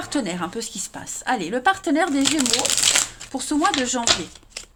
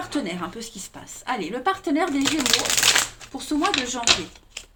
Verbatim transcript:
partenaire, un peu ce qui se passe. Allez, le partenaire des Gémeaux pour ce mois de janvier.